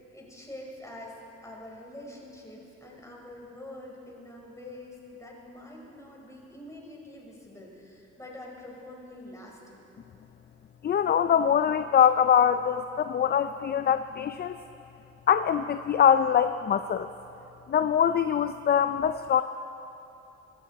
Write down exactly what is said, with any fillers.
It shapes us, our relationships, and our world in a ways that might not be immediately visible but are profoundly lasting. You know, the more we talk about this, the more I feel that patience and empathy are like muscles. The more we use them, the stronger